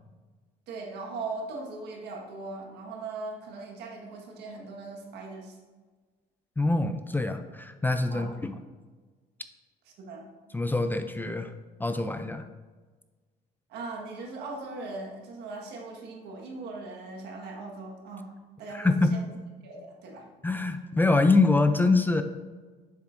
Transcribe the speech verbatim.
对，然后动植物也比较多，然后呢，可能你家里都会出现很多那种 spiders。哦，这样，那是真挺好。嗯，是的。什么时候得去澳洲玩一下？啊，你就是澳洲人，就是说羡慕去英国，英国人想要来澳洲啊，大家都是羡慕这个的，对吧？没有啊，英国真是